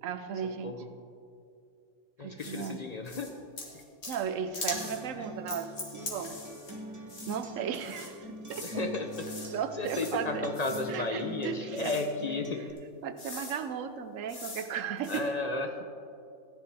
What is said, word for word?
Aí eu falei, Socorro. gente... Onde que tira esse dinheiro? Não, isso foi a primeira pergunta, na hora. Bom, não sei. Não sei. Sei se é cartão Casa de Bahia, cheque. Pode ser Magalu também, qualquer coisa. É.